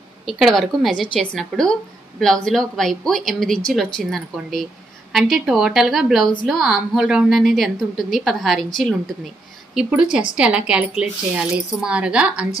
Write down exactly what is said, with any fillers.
ఇక్కడ వరకు మెజర్ చేసినప్పుడు బ్లౌజ్లో ఒకవైపు ఎనిమిది ఇంచులు వచ్చింది అనుకోండి, అంటే టోటల్గా బ్లౌజ్లో ఆర్మ్ హోల్ రౌండ్ అనేది ఎంత ఉంటుంది, పదహారు ఇంచులు ఉంటుంది. ఇప్పుడు చెస్ట్ ఎలా క్యాలిక్యులేట్ చేయాలి, సుమారుగా అంచనా